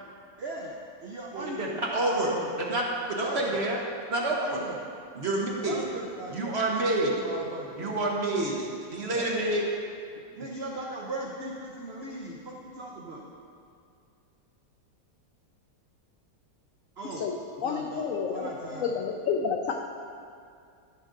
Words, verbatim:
Yeah, you're under. Not over. Not, don't think that. Not over. You're made. You are made. You are made. See you later, made. Nigga, y'all got the worst defense in the league. What you talking about? Oh. So, one and four.